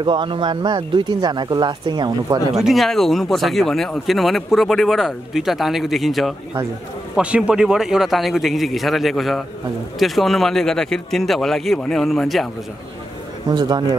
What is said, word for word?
को अनुमानमा दुई तीन जनाको लास चाहिँ यहाँ हुनुपर्ने दुई तीन जनाको हुनुपर्छ कि भने किनभने पूर्वपट्टिबाट दुईटा तानेको देखिन्छ हजुर पश्चिमपट्टिबाट एउटा तानेको देखिन्छ घिसेर ल्याएको छ हजुर त्यसको अनुमानले गर्दाखेरि तीनटा होला कि भन्ने अनुमान चाहिँ हाम्रो छ हुन्छ धन्यवाद